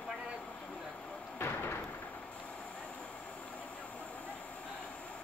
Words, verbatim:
पढ़ा